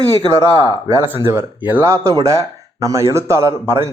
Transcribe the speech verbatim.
இயக்குனராக வேலை செஞ்சவர். எல்லாத்த விட நம்ம எழுத்தாளர் மறைந்த